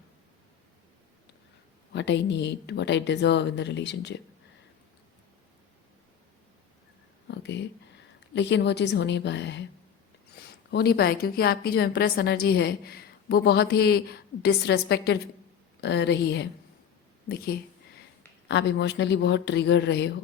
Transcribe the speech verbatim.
what I need, what I deserve in the relationship. Okay okay. लेकिन वो चीज़ हो नहीं पाया है, हो नहीं पाया क्योंकि आपकी जो एम्प्रेस एनर्जी है वो बहुत ही डिसरेस्पेक्टेड रही है. देखिए, आप इमोशनली बहुत ट्रिगर्ड रहे हो.